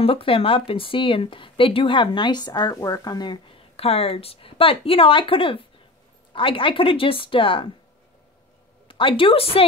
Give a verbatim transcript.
look them up and see, and they do have nice artwork on their cards. But, you know, I could have, I, I could have just, uh, I do say